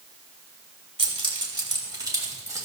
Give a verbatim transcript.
(no speech)